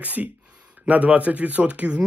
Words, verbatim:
на двадцять відсотків